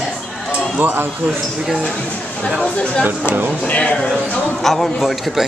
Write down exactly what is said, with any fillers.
Hvor er Alkohol? Don't know. I want vodka, but